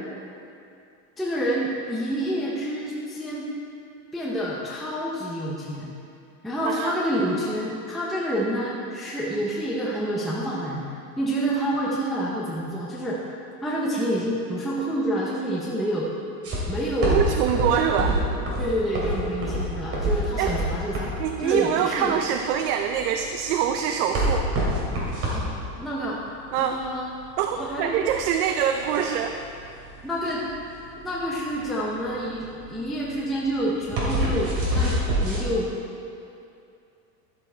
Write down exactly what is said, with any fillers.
这个人一夜之间变得超级有钱，然后他这个有钱，他这个人呢是也是一个很有想法的人。你觉得他会接下来会怎么做？就是他这个钱已经不受控制了，就是已经没有没有冲多是吧？对对对，就没有控制了，就是他想砸就砸。你你有没有看过沈腾演的那个《西红柿首富》？那个，嗯，反正就是那个故事。那个那个是讲的一一夜之间就全部就那也就。